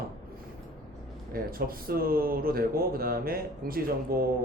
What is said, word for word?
예, 접수로 되고 그 다음에 공시정보